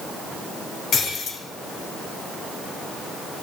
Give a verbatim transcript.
(no speech)